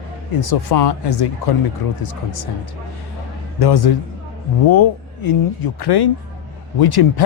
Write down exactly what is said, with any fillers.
insofar as the economic growth is concerned. There was a war in Ukraine which impacted